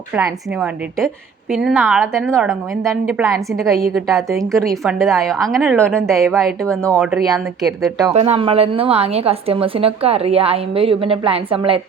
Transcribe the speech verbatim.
പ്ലാൻസിന് വേണ്ടിയിട്ട്. പിന്നെ നാളെ തന്നെ തുടങ്ങും, എന്താണ് എൻ്റെ പ്ലാൻസിൻ്റെ കയ്യിൽ കിട്ടാത്തത്, എനിക്ക് റീഫണ്ട് തായോ. അങ്ങനെയുള്ളവരും ദയവായിട്ട് വന്ന് ഓർഡർ ചെയ്യാൻ നിൽക്കരുത് കേട്ടോ. അപ്പോൾ നമ്മളിന്ന് വാങ്ങിയ കസ്റ്റമേഴ്സിനൊക്കെ അറിയാം അമ്പത് രൂപേൻ്റെ പ്ലാൻസ് നമ്മൾ